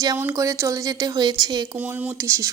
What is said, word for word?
যেমন করে চলে যেতে হয়েছে কোমলমতি শিশু।